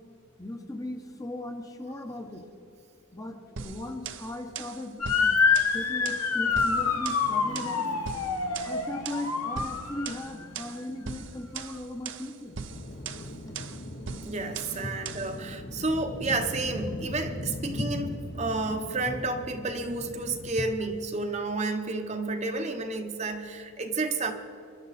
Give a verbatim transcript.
used to be so unsure about it. But once I started taking it seriously, studying about it, I felt like I actually had a really great control over my future. Yes, and uh, so yeah, same. Even speaking in uh, front of people used to scare me. So now I am feel comfortable, even ex- exit some.